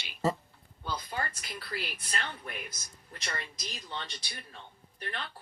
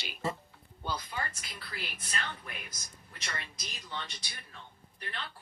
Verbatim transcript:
fifty. While farts can create sound waves, which are indeed longitudinal, they're not